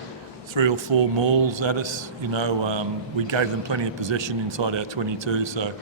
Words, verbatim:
three or four mauls at us. You know, um, we gave them plenty of possession inside our twenty-two, so